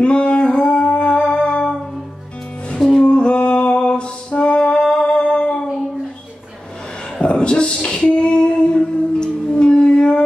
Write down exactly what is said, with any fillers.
My heart full of songs, I've just killed